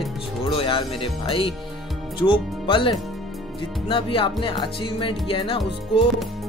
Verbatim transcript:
छोड़ो यार मेरे भाई, जो पल जितना भी आपने अचीवमेंट किया है ना उसको